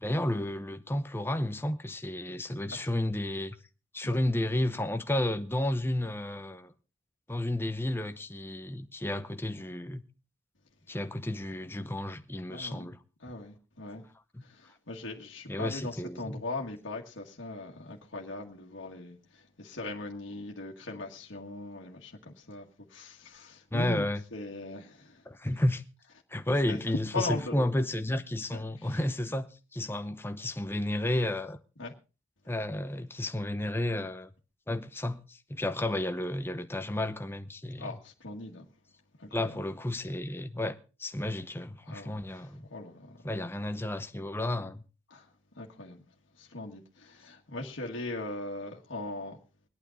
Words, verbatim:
D'ailleurs, le, le temple Aura, il me semble que c'est, ça doit être sur une des, sur une des rives, enfin, en tout cas, euh, dans une, euh, dans une des villes qui, qui est à côté du, qui est à côté du, du Gange, il me Ah ouais. semble. Ah ouais. Ouais. Moi, j'ai- je suis Et pas ouais, allé dans c'était, cet endroit, mais il paraît que c'est assez euh, incroyable de voir les, les cérémonies de crémation, les machins comme ça. Faut... ouais, Ouh, ouais. c'est Ouais, et c'est c'est puis, enfin, c'est fou un peu de se dire qu'ils ouais, sont, ouais, c'est ça, qu'ils sont, enfin, qu'ils sont vénérés, euh, ouais, euh, qui sont vénérés, euh, ouais, pour ça. Et puis après, bah, il y a le, il y a le Taj Mahal quand même qui est, ah, splendide, hein. là, pour Incroyable. le coup, c'est, ouais, c'est magique. euh, Ah ouais. Franchement, il y a, Oh là là, il y a rien à dire à ce niveau-là. incroyable, splendide. Moi, je suis allé euh, en